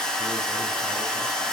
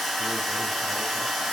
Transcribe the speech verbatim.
(no speech)